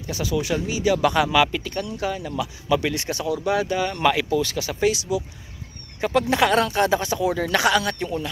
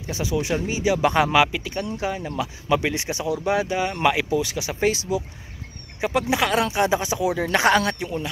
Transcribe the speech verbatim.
ka sa social media, baka mapitikan ka, na ma mabilis ka sa kurbada, ma-post ka sa Facebook. Kapag nakaarangkada ka sa corner, nakaangat yung unahan.